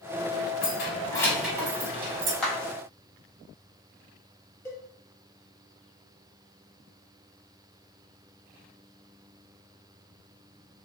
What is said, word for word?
(no speech)